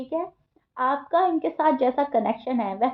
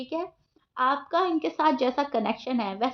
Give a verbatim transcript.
ठीक है, आपका इनके साथ जैसा कनेक्शन है वैसे